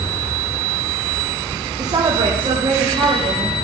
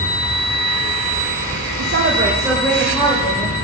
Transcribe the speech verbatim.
To celebrate so great a holiday,